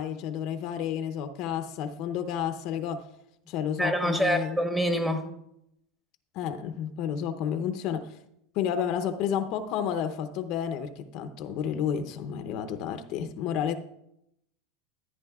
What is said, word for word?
cioè dovrai fare, che ne so, cassa, il fondo cassa, le cose, cioè lo Eh so no, certo, come, un minimo. eh, poi lo so come funziona. Quindi vabbè, me la so presa un po' comoda e ho fatto bene perché tanto pure lui, insomma, è arrivato tardi. Morale